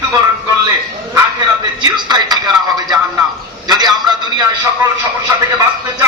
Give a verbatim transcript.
মৃত্যুবরণ করলে আখিরাতে চিরস্থায়ী ঠিকানা হবে জাহান্নাম। যদি আমরা দুনিয়ার সকল সমস্যা থেকে বাঁচতে চাই